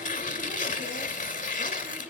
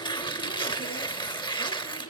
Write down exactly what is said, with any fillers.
(no speech)